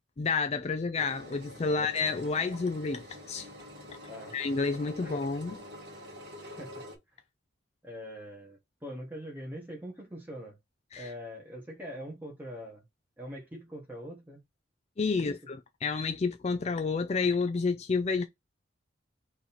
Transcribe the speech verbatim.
Dá, dá pra jogar. O de celular é Wide Rift. É um inglês muito bom. É, pô, eu nunca joguei, nem sei como que funciona. É, eu sei que é, é um contra. É uma equipe contra a outra, né? É Isso, isso? é uma equipe contra a outra e o objetivo é